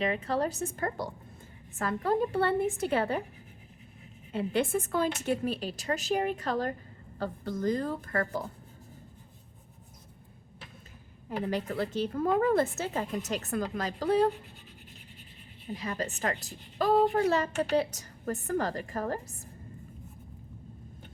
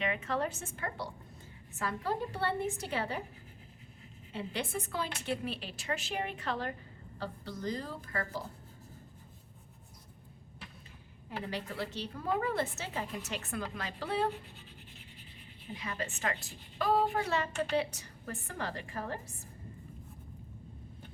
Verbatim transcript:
secondary colors is purple. So I'm going to blend these together, and this is going to give me a tertiary color of blue-purple. And to make it look even more realistic, I can take some of my blue and have it start to overlap a bit with some other colors.